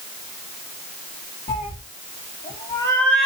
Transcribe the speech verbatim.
(no speech)